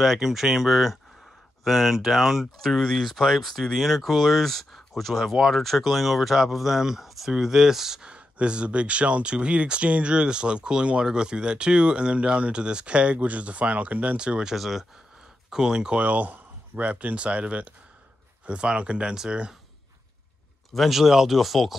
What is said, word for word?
vacuum chamber, then down through these pipes through the intercoolers, which will have water trickling over top of them through this. This is a big shell and tube heat exchanger. This will have cooling water go through that too, and then down into this keg, which is the final condenser, which has a cooling coil wrapped inside of it for the final condenser. Eventually I'll do a full